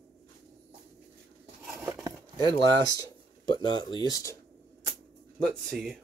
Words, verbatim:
And last but not least, let's see